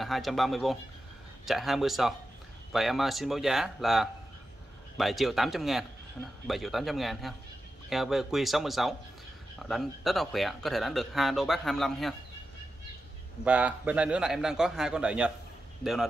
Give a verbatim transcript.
hai trăm ba mươi vôn, chạy hai mươi sò. Và em xin báo giá là bảy triệu tám trăm ngàn, bảy triệu tám trăm ngàn ha. Heo vê quy sáu mươi sáu, đánh rất là khỏe, có thể đánh được hai đô bát hai mươi lăm ha. Và bên đây nữa là em đang có hai con đẩy Nhật, đều là